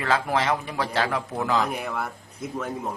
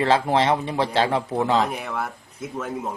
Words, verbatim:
อยู่หลักหน่วยเฮายังบ่จักเนาะปู่เนาะเนี่ยว่าสิบหน่วยนี่มอง